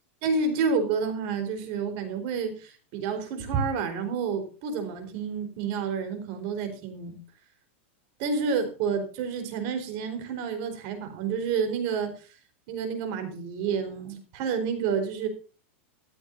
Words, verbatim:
但是这首歌的话，就是我感觉会比较出圈儿吧，然后不怎么听民谣的人可能都在听。但是我就是前段时间看到一个采访，就是那个那个那个马迪，嗯他的那个就是